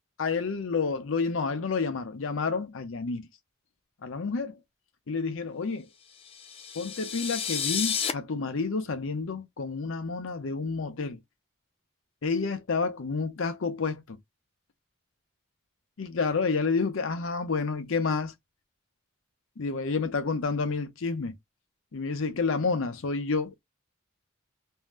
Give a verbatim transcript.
A él lo, lo, no, a él no lo llamaron, llamaron a Yaniris, a la mujer, y le dijeron, oye, ponte pila que vi a tu marido saliendo con una mona de un motel. Ella estaba con un casco puesto. Y claro, ella le dijo que, ajá, bueno, ¿y qué más? Digo, ella me está contando a mí el chisme. Y me dice que la mona soy yo.